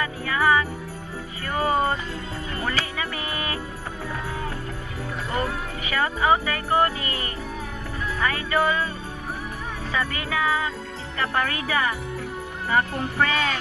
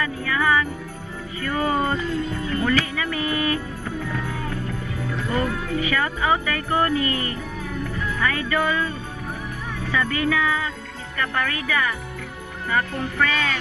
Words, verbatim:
Yan. Cute. Muli nami. Oh, shout out kay ko ni Idol Sabina Caparida, akong friend.